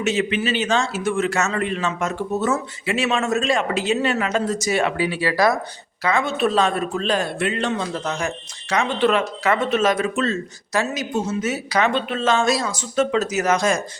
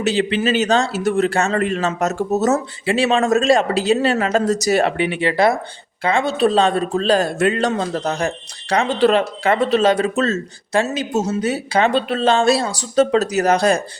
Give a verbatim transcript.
உடைய பின்னணி தான் இந்த ஒரு காணொலியில் நாம் பார்க்க போகிறோம். கண்ணியமானவர்களே, அப்படி என்ன நடந்துச்சு அப்படின்னு கேட்டால், காபத்துல்லாவிற்குள்ள வெள்ளம் வந்ததாக, காபத்துல்லா காபத்துல்லாவிற்குள் தண்ணி புகுந்து காபத்துல்லாவை அசுத்தப்படுத்தியதாக